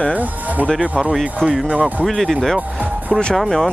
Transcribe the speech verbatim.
모델이 바로 이 그 유명한 구일일인데요. 포르쉐 하면